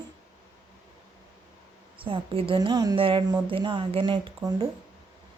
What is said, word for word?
ಸಾಕು. ಇದನ್ನು ಒಂದೆರಡು ಮೂರು ದಿನ ಹಾಗೇ ಇಟ್ಕೊಂಡು